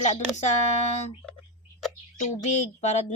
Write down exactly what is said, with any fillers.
wala dun sa tubig para dun